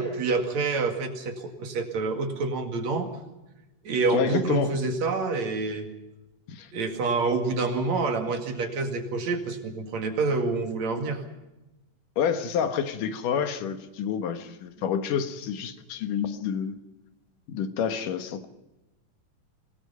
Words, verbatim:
puis après, euh, faites cette, cette euh, haute commande dedans. Et en Ouais, boucle, on exactement. faisait ça. Et, et enfin, au bout d'un moment, la moitié de la classe décrochait parce qu'on comprenait pas où on voulait en venir. Ouais, c'est ça. Après, tu décroches, euh, tu te dis, bon, bah, je vais faire autre chose si c'est juste pour suivre une liste de, de tâches euh, sans